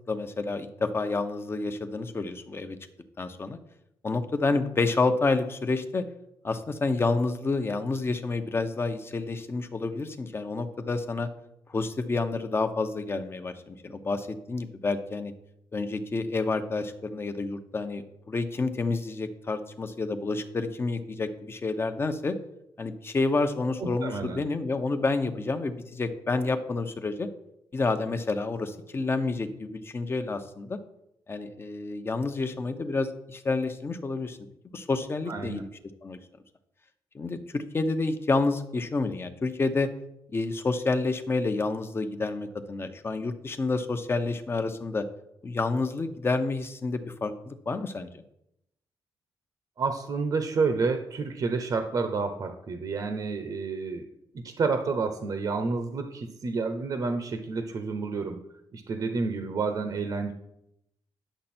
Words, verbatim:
da mesela ilk defa yalnızlığı yaşadığını söylüyorsun bu eve çıktıktan sonra. O noktada, hani, beş altı aylık süreçte aslında sen yalnızlığı, yalnız yaşamayı biraz daha içselleştirmiş olabilirsin ki, yani, o noktada sana pozitif yanları daha fazla gelmeye başlamış. Yani, o bahsettiğin gibi belki, hani, önceki ev arkadaşlıklarında ya da yurtta, hani, burayı kim temizleyecek tartışması ya da bulaşıkları kim yıkayacak gibi şeylerdense, hani, bir şey varsa onun sorumlusu Muhtemelen. benim ve onu ben yapacağım ve bitecek. Ben yapmadığım sürece bir daha da mesela orası kirlenmeyecek gibi bir düşünceyle aslında, yani, eee, yalnız yaşamayı da biraz içselleştirmiş olabilirsin. Peki bu sosyallikle ilgili Aynen. bir şey sormak istiyorum sana. Şimdi Türkiye'de de hiç yalnızlık yaşıyor muydun? Yani Türkiye'de, iii, sosyalleşmeyle yalnızlığı gidermek adına şu an yurt dışında sosyalleşme arasında bu yalnızlığı giderme hissinde bir farklılık var mı sence? Aslında şöyle, Türkiye'de şartlar daha farklıydı. Yani, eee, iki tarafta da aslında yalnızlık hissi geldiğinde ben bir şekilde çözüm buluyorum. İşte, dediğim gibi bazen eğlen